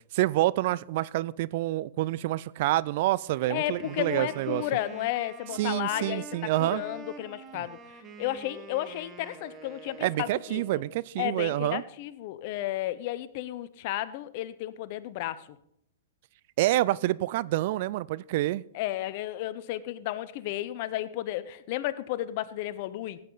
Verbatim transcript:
Você volta no machucado no tempo quando não tinha machucado. Nossa, velho, é, muito, muito legal esse negócio. Cura, não é você botar sim, lá sim, e aí sim, você tá uhum. curando aquele machucado. Eu achei, eu achei interessante, porque eu não tinha pensado. É bem criativo, nisso. é bem criativo. É bem uhum. criativo. É, e aí tem o Chado, ele tem o poder do braço. É, o braço dele é pocadão, né, mano? Pode crer. É, eu, eu não sei da onde que veio, mas aí o poder... Lembra que o poder do braço dele evolui?